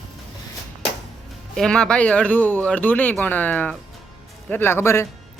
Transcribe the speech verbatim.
એમાં ભાઈ અડધું અડધું નહીં પણ કેટલા ખબર છે